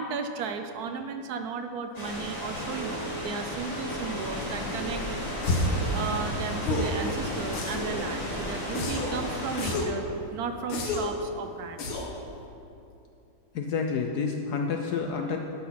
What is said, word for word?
Untouched tribes, ornaments are not about money or showing off. They are simple symbols that connect uh, them to their ancestors and their land. So their beauty comes from nature, not from shops or brands. Exactly, these untouched, untouched